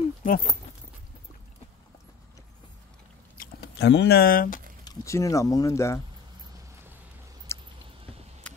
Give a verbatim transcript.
어. 잘 먹네. 진이는 안 먹는데.